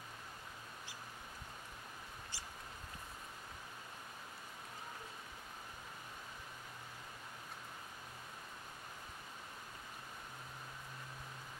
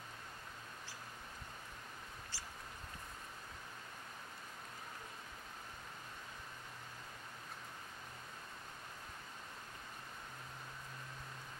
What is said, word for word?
(no speech)